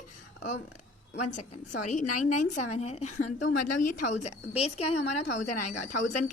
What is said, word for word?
one second sorry nine nine seven है, तो मतलब ये थाउजेंड, बेस क्या है हमारा थाउजेंड आएगा, थाउजेंड